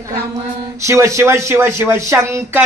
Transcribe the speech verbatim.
Shiv Shiv Shiv Shiv Shankar